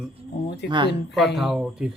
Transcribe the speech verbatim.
โอ้ที่ขึ้นไปพ่อเฒ่าที่